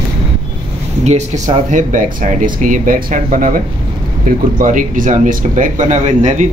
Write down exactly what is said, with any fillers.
ये इसके साथ है बैक साइड, इसके ये बैक साइड बना हुआ है, बिल्कुल बारीक डिज़ाइन में इसका बैक बना हुआ है, नेवी